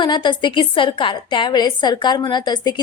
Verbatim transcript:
म्हणत असते की सरकार, त्यावेळेस सरकार म्हणत असते की